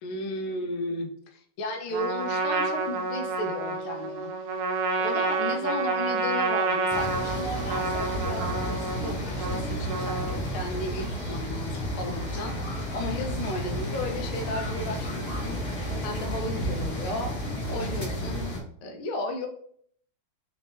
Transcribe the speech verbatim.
Hmm. Yani yorulmuştan çok mutlu hissediyorum kendimi. O da ne zaman oynadığına bağlı. Mesela kışın oynarsan biraz daha riskli oluyor. İşte seçeceksin çünkü kendi ekipmanını alacaksın. Ama yazın oynadığında öyle şeylerle uğraşmıyorsun. Hem de hava güzel oluyor. Oynuyorsun. Ee, Yo, yo,